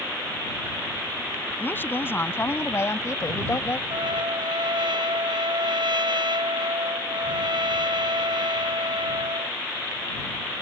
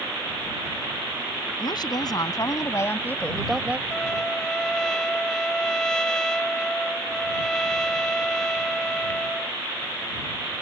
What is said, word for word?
And then she goes on, throwing it away on people who don't know.